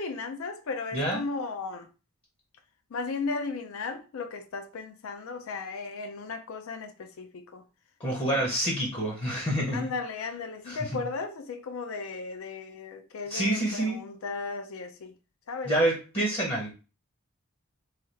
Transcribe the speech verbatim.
adivinanzas, pero es ¿Ya? como más bien de adivinar lo que estás pensando, o sea, en una cosa en específico. Como jugar al psíquico. Ándale, ándale, ¿sí te acuerdas? Así como de, de que sí, sí, preguntas sí. y así, ¿sabes? Ya, a ver, piensa en algo.